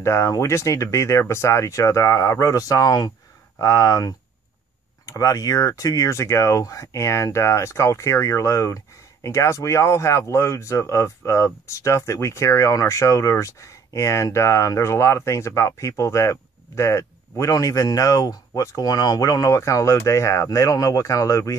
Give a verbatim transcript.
Um, we just need to be there beside each other. I, I wrote a song um, about a year, two years ago, and uh, it's called Carry Your Load. And guys, we all have loads of, of, of stuff that we carry on our shoulders, and um, there's a lot of things about people that that we don't even know what's going on. We don't know what kind of load they have, and they don't know what kind of load we have.